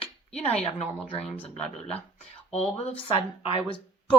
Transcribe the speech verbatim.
you know, you have normal dreams and blah, blah, blah. All of a sudden, I was